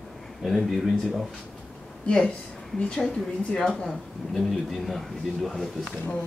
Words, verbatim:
And then do you rinse it off? Yes, we try to rinse it off. Uh. Then you didn't, uh, you didn't do one hundred percent. Oh.